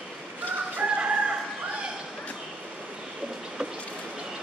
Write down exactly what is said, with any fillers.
(no speech)